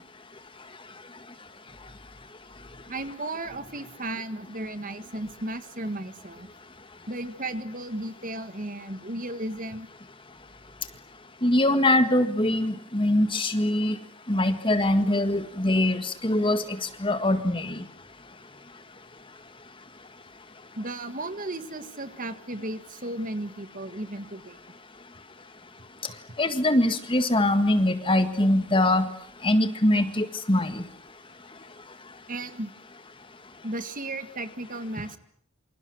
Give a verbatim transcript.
I'm more of a fan of the Renaissance master myself. The incredible detail and realism. Leonardo da Vinci, Michelangelo, their skill was extraordinary. The Mona Lisa still captivates so many people even today. It's the mystery surrounding it, I think, the enigmatic smile. And the sheer technical mastery.